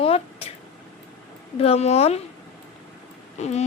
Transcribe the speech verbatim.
ভ্রমণ